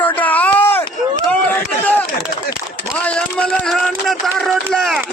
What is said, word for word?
మా ఎమ్మెల్యే అన్న తార్ రోడ్ల